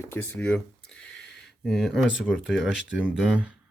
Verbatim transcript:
kesiliyor. Ee, ön sigortayı açtığımda